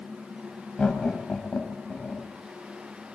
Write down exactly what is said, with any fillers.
(no speech)